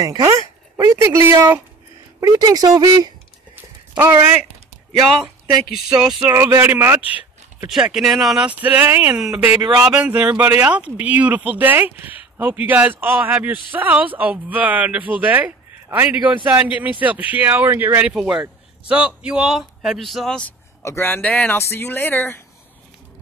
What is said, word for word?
Huh? What do you think, Leo? What do you think, Sophie? Alright, y'all, thank you so, so very much for checking in on us today and the baby robins and everybody else. Beautiful day. I hope you guys all have yourselves a wonderful day. I need to go inside and get myself a shower and get ready for work. So, you all have yourselves a grand day, and I'll see you later.